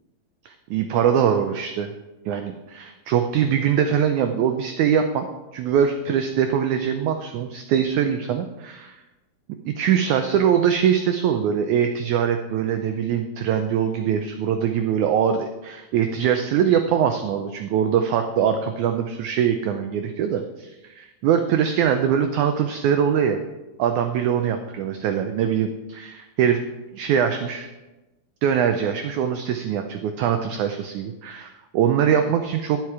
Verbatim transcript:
İyi para da var o işte. Yani çok değil, bir günde falan yap. O bir siteyi yapmam. Çünkü WordPress'te yapabileceğim maksimum siteyi söyleyeyim sana. iki üç saat sonra o da şey sitesi olur, böyle e-ticaret, böyle ne bileyim Trendyol gibi, hepsi burada gibi böyle ağır e-ticaret siteleri yapamazsın orada. Çünkü orada farklı arka planda bir sürü şey eklemen gerekiyor da. WordPress genelde böyle tanıtım siteleri oluyor ya. Adam bloğunu yaptırıyor mesela, ne bileyim, herif şey açmış, dönerci açmış, onun sitesini yapacak böyle tanıtım sayfası gibi. Onları yapmak için çok